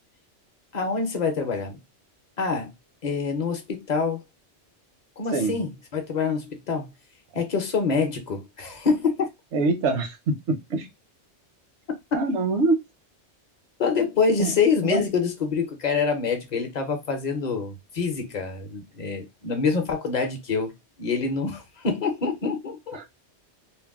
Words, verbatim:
Aonde você vai trabalhar? Ah, é, no hospital. Como Sim. assim? Você vai trabalhar no hospital? É que eu sou médico. Eita. Ah, não. Só depois de É, seis meses que eu descobri que o cara era médico. Ele estava fazendo física, é, na mesma faculdade que eu. E ele não.